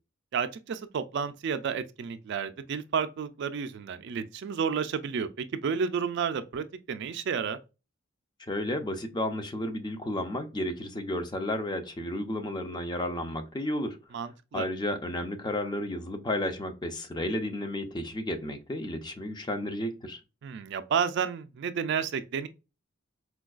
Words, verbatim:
Ya, açıkçası toplantı ya da etkinliklerde dil farklılıkları yüzünden iletişim zorlaşabiliyor. Peki böyle durumlarda pratikte ne işe yarar? Şöyle basit ve anlaşılır bir dil kullanmak, gerekirse görseller veya çeviri uygulamalarından yararlanmak da iyi olur. Mantıklı. Ayrıca önemli kararları yazılı paylaşmak ve sırayla dinlemeyi teşvik etmek de iletişimi güçlendirecektir. Hımm, ya, bazen ne denersek deneyelim